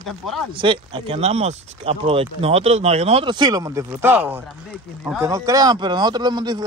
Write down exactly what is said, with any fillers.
temporal. Sí, aquí andamos aprovechando. Nosotros, no, nosotros sí lo hemos disfrutado. Aunque no crean, pero nosotros lo hemos disfrutado.